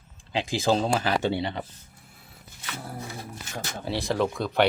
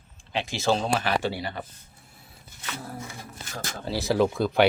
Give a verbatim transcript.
แม็กที่ทรงลงมาหาตัวนี้นะครับครับอันนี้สรุปคือไฟ